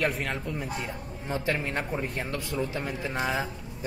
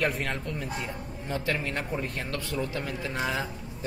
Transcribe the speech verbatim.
y al final pues mentira, no termina corrigiendo absolutamente nada